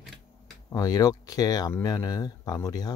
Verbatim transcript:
어, 이렇게 앞면을 마무리하고